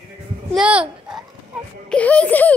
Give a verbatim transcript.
No.